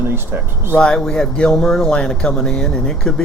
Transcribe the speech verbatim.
in East Texas. Right. We have Gilmer and Atlanta coming in, and it could be